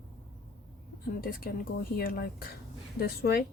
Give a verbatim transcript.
and this can go here like this way.